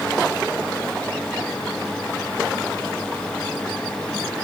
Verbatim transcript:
(no speech)